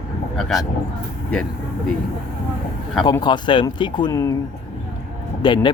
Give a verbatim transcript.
อากาศเย็นดีครับผมขอเสริมที่คุณเด่นได้